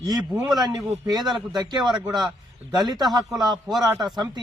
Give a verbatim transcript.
ఈ భూములన్నీ పేదలకు దక్కే వరకు కూడా దళిత హక్కుల పోరాట సమితి